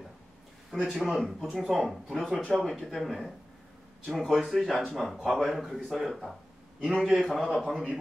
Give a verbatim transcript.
근데 지금은 보충성 불효소를 취하고 있기 때문에 지금 거의 쓰이지 않지만 과거에는 그렇게 써였다. 인용계획 가능하다. 방금 이